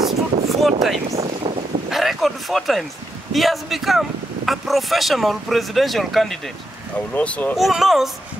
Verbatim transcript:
four times. A record four times. He has become a professional presidential candidate. I will also who knows